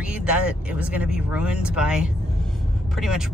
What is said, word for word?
read that it was going to be ruined by pretty much